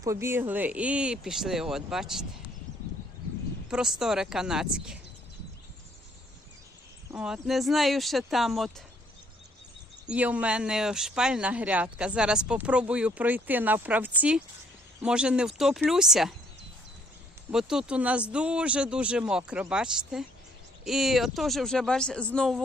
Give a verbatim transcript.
Побігли і пішли, от, бачите. Простори канадські. От, не знаю, що там от є в мене шпальна грядка. Зараз попробую пройти на правці. Може не втоплюся, бо тут у нас дуже-дуже мокро, бачите. І теж вже, бачите, знову